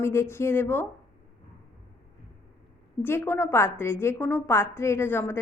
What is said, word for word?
আমি দেখিয়ে দেব যে কোনো পাত্রে যে কোনো পাত্রে এটা জমাতে